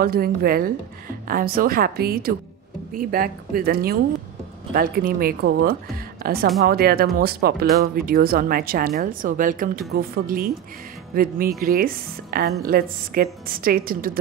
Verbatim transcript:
all doing well. I'm so happy to be back with a new balcony makeover. Uh, somehow they are the most popular videos on my channel. So welcome to Go for Glee with me, Grace, and let's get straight into the